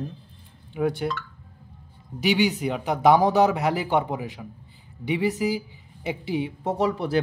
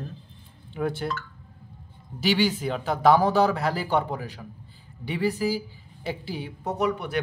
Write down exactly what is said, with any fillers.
রয়েছে ডিবিসি অর্থাৎ Damodar valley corporation. DBC একটি প্রকল্প যে